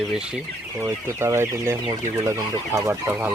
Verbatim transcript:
বেশি, তো একটু তাড়াই দিলে মুরগিগুলো কিন্তু খাবারটা ভালো